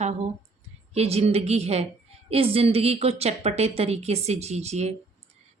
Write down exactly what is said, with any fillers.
हो, ये ज़िंदगी है, इस ज़िंदगी को चटपटे तरीके से जीजिए।